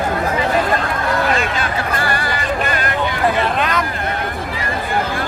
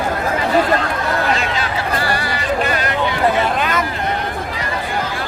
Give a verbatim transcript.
Heran.